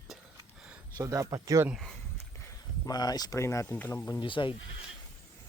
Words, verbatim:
So dapat yun ma-spray natin to ng fungicide.